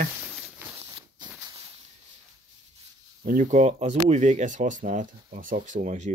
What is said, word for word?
Mondjuk az új vég, ez használt, a szakszó meg zsír.